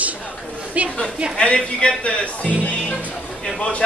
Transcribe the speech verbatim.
Yeah, yeah. And if you get the C D in both